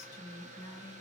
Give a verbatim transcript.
Street light.